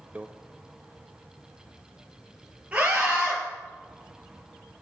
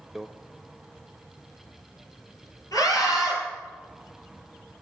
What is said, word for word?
Jo.